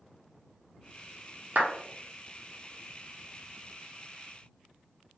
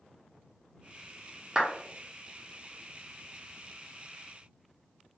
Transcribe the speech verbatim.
(no speech)